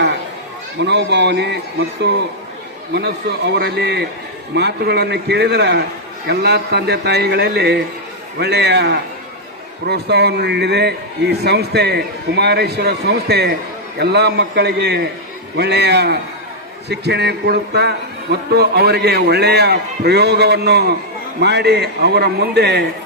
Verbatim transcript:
ಮನೋಭಾವನೆ ಮತ್ತು ಮನಸ್ಸು ಅವರಲ್ಲಿ ಮಾತುಗಳನ್ನು ಕೇಳಿದರೆ ಎಲ್ಲ ತಂದೆ ತಾಯಿಗಳಲ್ಲಿ ಒಳ್ಳೆಯ ಪ್ರೋತ್ಸಾಹವನ್ನು ನೀಡಿದೆ. ಈ ಸಂಸ್ಥೆ ಕುಮಾರೇಶ್ವರ ಸಂಸ್ಥೆ ಎಲ್ಲ ಮಕ್ಕಳಿಗೆ ಒಳ್ಳೆಯ ಶಿಕ್ಷಣ ಕೊಡುತ್ತಾ ಮತ್ತು ಅವರಿಗೆ ಒಳ್ಳೆಯ ಪ್ರಯೋಗವನ್ನು ಮಾಡಿ ಅವರ ಮುಂದೆ